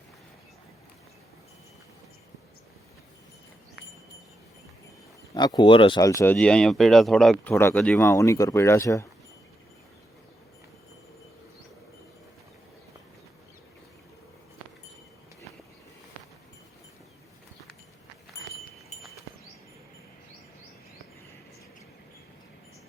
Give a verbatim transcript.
આખું વરસ હાલશે. હજી અહીંયા પડ્યા થોડાક થોડાક હજી માં ઓનીકર પડ્યા છે.